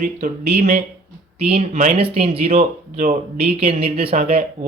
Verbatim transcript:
तो डी में तीन माइनस तीन जीरो जो डी के निर्देशांक है वो